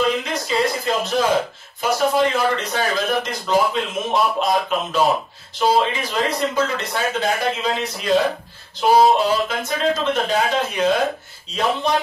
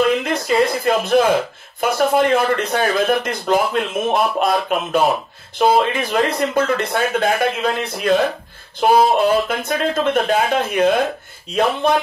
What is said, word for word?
So in this case, if you observe, first of all you have to decide whether this block will move up or come down. So it is very simple to decide. The data given is here. So uh, consider to be the data here. M one